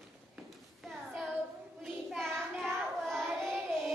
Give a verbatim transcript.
So we found out what it is.